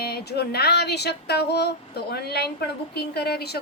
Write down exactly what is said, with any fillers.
જો ના આવી શકતા હો તો ઓનલાઈન પણ બુકિંગ કરાવી શકો.